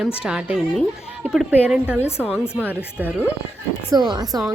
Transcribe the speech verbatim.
Start అయింది. ఇప్పుడు parental songs మారుస్తారు. సో ఆ సాంగ్